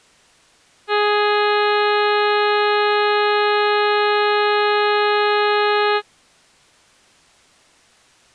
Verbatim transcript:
(no speech)